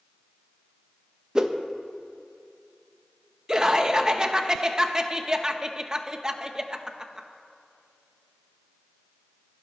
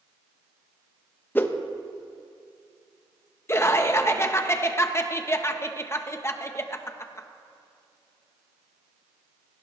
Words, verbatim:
Iya iya iya iya iya iya iya.